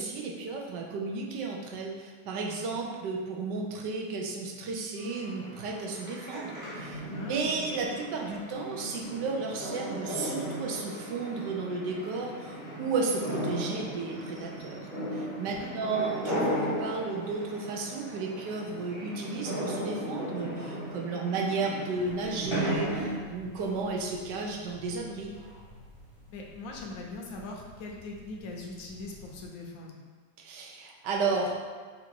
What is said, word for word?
aussi, les pieuvres communiquaient entre elles, par exemple pour montrer qu'elles sont stressées ou prêtes à se défendre. Mais la plupart du temps, ces couleurs leur servent surtout à se fondre dans le décor ou à se protéger des prédateurs. Maintenant, tu nous parles d'autres façons que les pieuvres utilisent pour se défendre, comme leur manière de nager ou comment elles se cachent dans des abris. Mais moi, j'aimerais bien savoir quelles techniques elles utilisent pour se défendre. Alors,